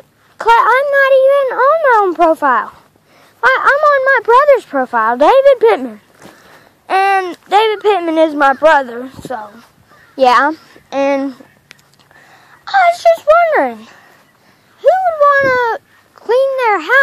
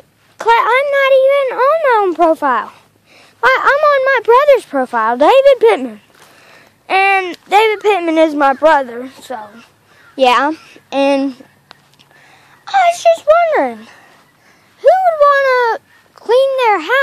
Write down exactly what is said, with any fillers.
Claire, I'm not even on my own profile. I'm on my brother's profile, David Pittman. And David Pittman is my brother, so, yeah. And I was just wondering, who would want to clean their house?